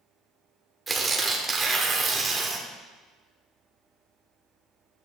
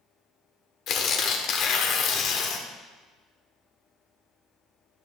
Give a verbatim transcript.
(no speech)